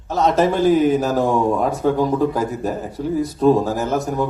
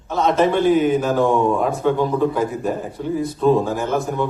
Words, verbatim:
ಅಲ್ಲ ಆ ಟೈಮಲ್ಲಿ ನಾನು ಆಡಿಸ್ಬೇಕು ಅಂದ್ಬಿಟ್ಟು ಕಾಯ್ತಿದ್ದೆ. ಆಕ್ಚುಲಿ ಇಸ್ ಟ್ರೂ, ನಾನು ಎಲ್ಲ ಸಿನಿಮಾ